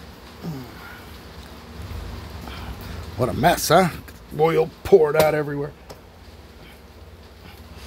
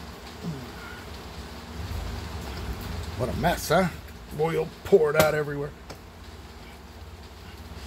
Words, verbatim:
What a mess, huh? Oil poured out everywhere.